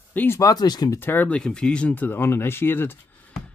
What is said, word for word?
These batteries can be terribly confusing to the uninitiated.